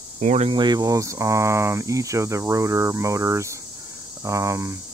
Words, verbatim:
warning labels on each of the rotor motors. Um,